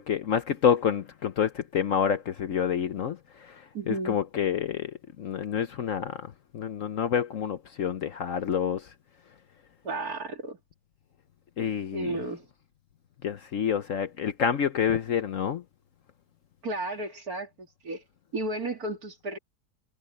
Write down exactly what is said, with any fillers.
que más que todo con, con todo este tema ahora que se dio de irnos, es Ujú. como que no, no es una, no, no, no veo como una opción dejarlos Claro. Sí, y, no. y así, o sea, el cambio que debe ser, ¿no? Claro, exacto. Es que, y bueno, y con tus perritos.